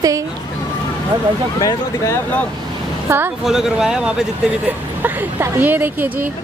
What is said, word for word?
मैंने तो दिखाया ब्लॉग, हाँ फॉलो करवाया वहाँ पे जितने भी थे। ये देखिए जी